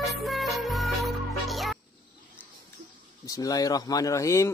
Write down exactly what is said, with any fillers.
Bismillahirrahmanirrahim.